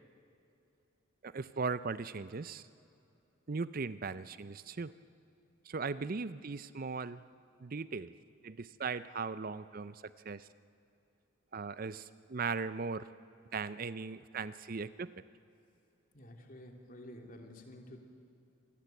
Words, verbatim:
Uh, If water quality changes, nutrient balance changes too. So I believe these small details they decide how long-term success uh, is matter more than any fancy equipment. Yeah, actually, really, the listening to